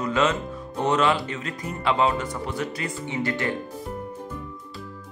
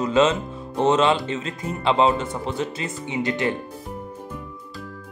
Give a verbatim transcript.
to learn overall everything about the suppositories in detail.